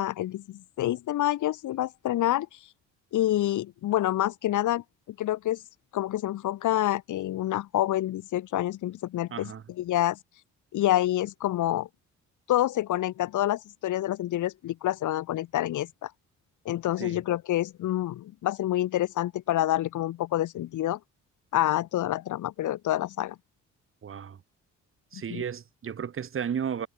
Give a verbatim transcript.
el dieciséis de mayo se va a estrenar y bueno, más que nada creo que es como que se enfoca en una joven de dieciocho años que empieza a tener Ajá. pesadillas y ahí es como todo se conecta, todas las historias de las anteriores películas se van a conectar en esta. Entonces yo Sí. creo que es, mm, va a ser muy interesante para darle como un poco de sentido a toda la trama, pero de toda la saga. Wow. Sí, Ujú. es, yo creo que este año va